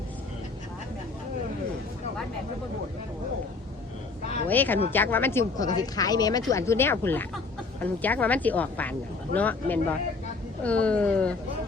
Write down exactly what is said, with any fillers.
โอ้ยขันหูจักว่ามันสิขอยสิขายแม่มันส่วนทุนแนวพุ่นล่ะขันหูจักว่ามันสิออกปานเนาะแม่นบ่เออ